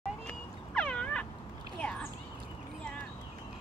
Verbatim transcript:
Ready? Yeah. Yeah.